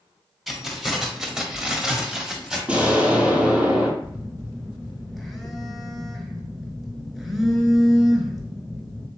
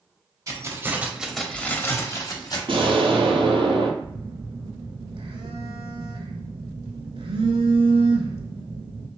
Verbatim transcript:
(no speech)